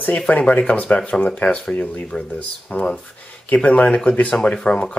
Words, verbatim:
See if anybody comes back from the past for you, Libra, this month. Keep in mind it could be somebody from a